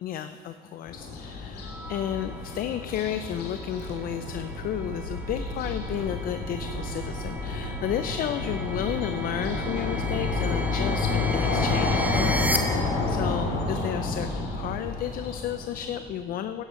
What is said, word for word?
Yeah, of course. And staying curious and looking for ways to improve is a big part of being a good digital citizen. Now, this shows you're willing to learn from your mistakes and adjust when things change. So, is there a certain part of digital citizenship you want to work